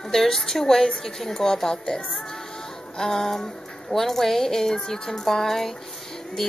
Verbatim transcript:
there's two ways you can go about this. Um, one way is you can buy the